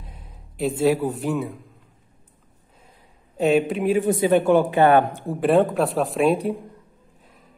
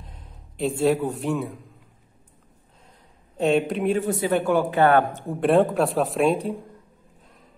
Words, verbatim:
Herzegovina. É, primeiro você vai colocar o branco para sua frente,